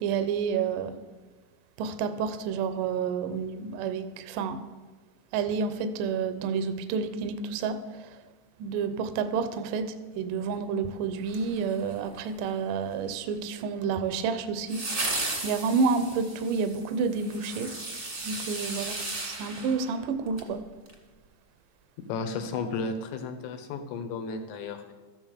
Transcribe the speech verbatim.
et aller euh, porte à porte, genre euh, avec, enfin, aller en fait euh, dans les hôpitaux, les cliniques, tout ça, de porte à porte en fait, et de vendre le produit. Euh, après, tu as ceux qui font de la recherche aussi. Il y a vraiment un peu de tout, il y a beaucoup de débouchés. Donc euh, voilà, c'est un peu, c'est un peu cool quoi. Bah, ça semble très intéressant comme domaine d'ailleurs.